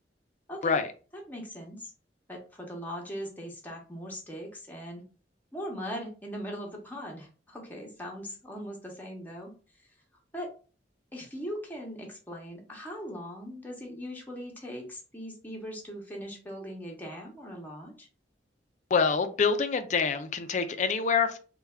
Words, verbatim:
Right. That makes sense. But for the lodges, they stack more sticks and more mud in the middle of the pond. Okay, sounds almost the same though. But if you can explain, how long does it usually takes these beavers to finish building a dam or a lodge? Well, building a dam can take anywhere